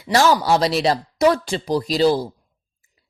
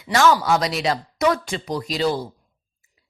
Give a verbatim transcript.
நாம் அவனிடம் தோற்று போகிறோம்.